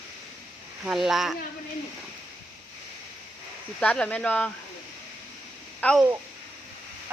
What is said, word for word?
หันละสิตัดแล้วแม่นบ่เอา